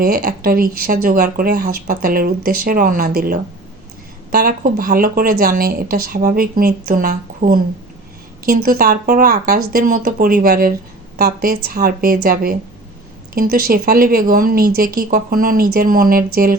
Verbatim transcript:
একটা রিক্সা জোগাড় করে হাসপাতালের উদ্দেশ্যে রওনা দিল। তারা খুব ভালো করে জানে এটা স্বাভাবিক মৃত্যু না, খুন। কিন্তু তারপরও আকাশদের মতো পরিবারের তাতে ছাড় পেয়ে যাবে। কিন্তু শেফালি বেগম নিজে কি কখনো নিজের মনের জেল